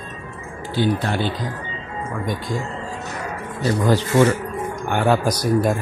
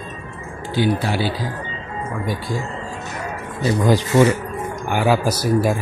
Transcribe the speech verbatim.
तीन तारीख है और देखिए ये भोजपुर आरा पैसेंजर